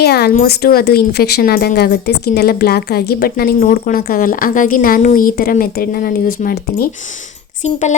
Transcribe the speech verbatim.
Almost ಅದು infection ಆದಂಗೆ ಆಗುತ್ತೆ, ಸ್ಕಿನ್ ಎಲ್ಲ ಬ್ಲ್ಯಾಕ್ ಆಗಿ. ಬಟ್ ನನಗೆ ನೋಡ್ಕೊಳಕ್ಕಾಗಲ್ಲ, ಹಾಗಾಗಿ ನಾನು ಈ ಥರ ಮೆಥಡ್ನ ನಾನು ಯೂಸ್ ಮಾಡ್ತೀನಿ. ಸಿಂಪಲ್